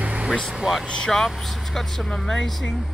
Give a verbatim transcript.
Wristwatch shops. It's got some amazing